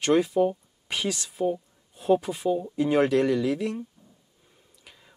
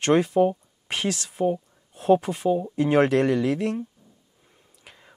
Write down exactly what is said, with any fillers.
joyful, peaceful, hopeful in your daily living?